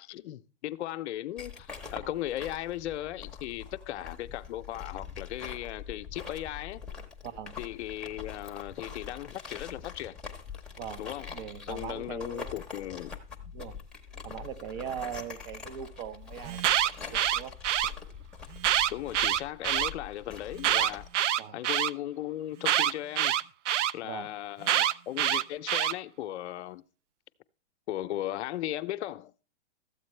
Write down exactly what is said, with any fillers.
Liên quan đến, ờ, công nghệ A I bây giờ ấy, thì tất cả cái các đồ họa hoặc là cái, cái chip A I ấy, Vâng, thì cái, ờ, thì thì đang phát triển rất là phát triển, vâng, đúng không? để thỏa Đang mãn đang cái đang cuộc đúng rồi, thỏa mãn được cái ờ, cái, cái nhu cầu A I đúng không? đúng rồi, chính xác, em nốt lại cái phần đấy và Vâng, anh cũng cũng cũng thông tin cho em vâng, là ông Jensen ấy của của của hãng gì em biết không?